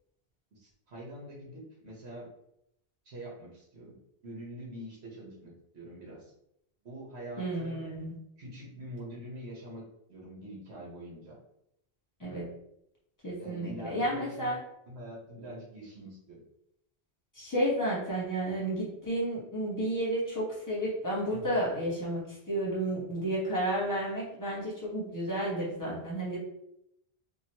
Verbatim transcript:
Tayland'a gidip mesela şey yapmak istiyorum. Gönüllü bir işte çalışmak istiyorum biraz. Bu hayatın Hmm, küçük bir modülünü yaşamak istiyorum bir iki ay boyunca. evet, Yani kesinlikle. ileride Yani belki mesela bu hayatı birazcık yaşayayım istiyorum. şey zaten yani hani gittiğin bir yeri çok sevip ben burada yaşamak istiyorum diye karar vermek bence çok güzeldir zaten. Hani